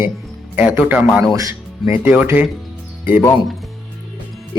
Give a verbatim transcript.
এতটা মানুষ মেতে ওঠে এবং